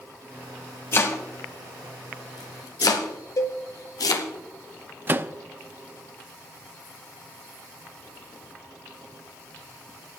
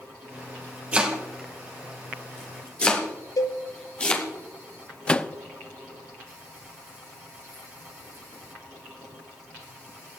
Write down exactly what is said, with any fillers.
(no speech)